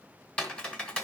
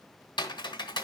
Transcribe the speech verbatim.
(no speech)